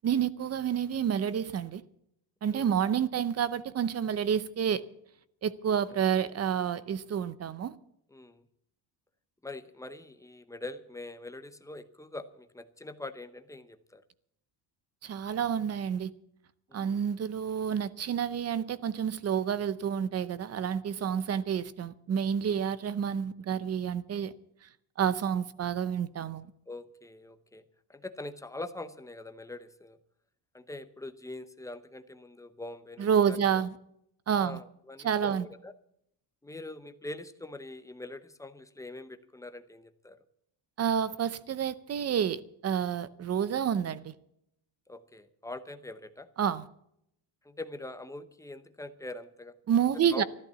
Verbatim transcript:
నేనెక్కువగా వినేవి మెలోడీస్ అండి. అంటే మార్నింగ్ టైమ్ కాబట్టి కొంచెం మెలోడీస్‌కే ఎక్కువ ప్రయారి ఆహ్, ఇస్తూ ఉంటాము. హ్మ్. మరి మరి ఈ మెడల్ మె మెలోడీస్‌లో ఎక్కువగా మీకు నచ్చిన పాటేంటంటే ఏం జెప్తారు? చాలా ఉన్నాయండి. హ్మ్. అందులో నచ్చినవి అంటే కొంచెం స్లోగా వెళ్తూ ఉంటాయి గదా! అలాంటి సాంగ్స్ అంటే ఇష్టం. మెయిన్‌లీ ఏఆర్ రెహమాన్ గారివి అంటే ఆ సాంగ్స్ బాగా వింటాము. ఓకే. ఓకే. అంటే తనయి చాలా సాంగ్స్ ఉన్నాయి గదా! మెలోడీస్. అంటే ఇప్పుడు 'జీన్స్' అంతకంటే ముందు 'బాంబే' నుంచి స్టార్ట్ 'రోజా' చేసి ఆ! ఆ! ఇవన్నీ చాలా బాగున్నాయి ఉన్నాయి. గదా! మీరు మీ ప్లే లిస్ట్‌లో మరి ఈ మెలోడీ సాంగ్ లిస్ట్‌లో ఏమేమి పెట్టుకున్నారంటే ఏం జెప్తారు? ఆహ్, ఫస్ట్‌దైతే ఆహ్, 'రోజా' ఉందండి. ఓకే. All time ఫేవరెటా? ఆ! అంటే మీరు ఆ మూవీకి ఎందుకు కనెక్ట్ అయ్యారు అంతగా? అంటే మూవీగా సాంగ్